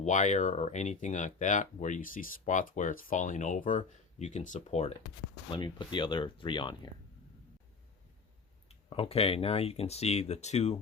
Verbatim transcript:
wire or anything like that, where you see spots where it's falling over, you can support it. Let me put the other three on here. Okay, now you can see the two